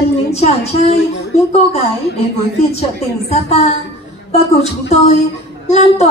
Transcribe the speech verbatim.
những chàng trai, những cô gái đến với phiên chợ tình Sapa và cùng chúng tôi lan tỏa